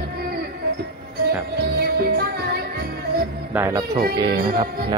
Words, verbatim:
ครับได้รับโชคเองนะครับ